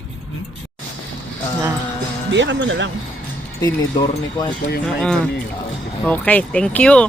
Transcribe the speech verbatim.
Hmm? Uh, Biyakan mo na lang. Tinidor ni ko. Ito yung uh-uh. Okay, thank you.